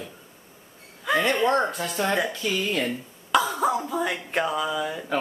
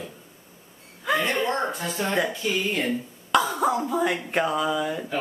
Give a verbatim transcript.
And it works. I still have the key and... Oh my God.